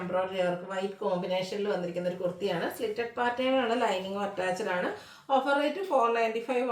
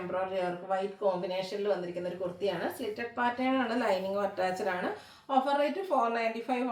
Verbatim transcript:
Embroidery work white കോമ്പിനേഷനിൽ വന്നിരിക്കുന്ന ഒരു കുർത്തിയാണ്. സ്ലിറ്റഡ് പാറ്റേൺ ആണ്, ലൈനിങ്ങും അറ്റാച്ച്ഡ് ആണ്. Offer rate for ninety five